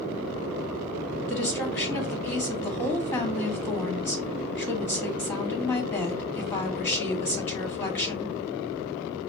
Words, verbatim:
The destruction of the peace of the whole family of thorns shouldn't sleep sound in my bed if I were she with such a reflection.